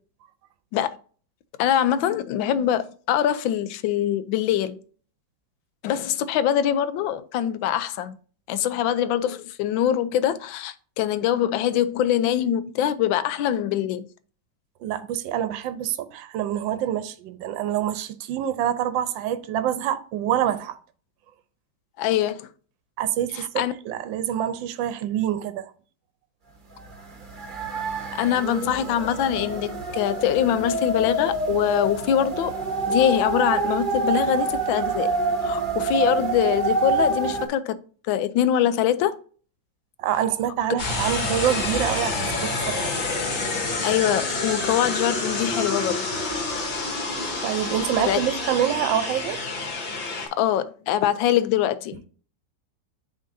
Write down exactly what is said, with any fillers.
بقى انا عامه بحب اقرا في ال... في ال... بالليل. بس الصبح بدري برضو كان بيبقى احسن. يعني الصبح بدري برضو في في النور وكده، كان الجو بيبقى هادي والكل نايم وبتاع، بيبقى احلى من بالليل. لا بصي، انا بحب الصبح، انا من هواة المشي جدا. انا لو مشيتيني ثلاث اربع ساعات لا بزهق ولا بتعب. ايوه. اساسي انا الصبح لا، لازم امشي شويه حلوين كده. انا بنصحك عامه انك تقري ممارسة البلاغه و... وفي برضو، دي هي عباره عن ممارسة البلاغه دي ست اجزاء، وفي ارض زيكولا دي مش فاكره كانت اتنين ولا تلاتة. آه، انا سمعت عنها كانت عامله ضجه كبيره قوي على الفيسبوك الفتره دي. ايوه، وقواعد جاردن دي حلوه برضو. طيب انت معاكي نسخه منها او حاجه؟ اه، ابعتها لك دلوقتي.